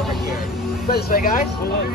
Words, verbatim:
Over here. This way, guys.